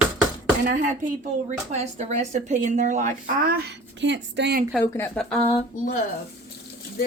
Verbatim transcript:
And I had people request the recipe, and they're like, I can't stand coconut, but I love